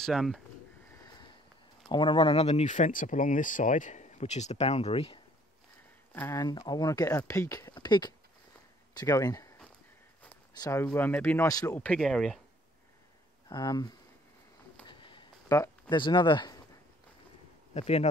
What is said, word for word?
Um, I want to run another new fence up along this side, which is the boundary, and I want to get a pig, a pig to go in. So um, it'd be a nice little pig area. Um, but there's another, there'd be another